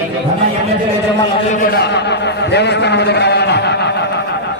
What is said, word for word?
దేవస్థానం